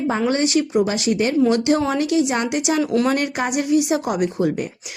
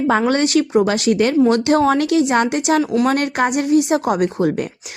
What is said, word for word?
বাংলাদেশি প্রবাসীদের মধ্যে অনেকেই জানতে চান ওমানের কাজের ভিসা কবে খুলবে।